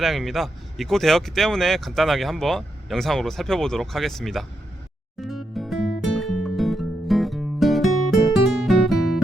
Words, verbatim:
차량입니다. 입고되었기 때문에 간단하게 한번 영상으로 살펴보도록 하겠습니다.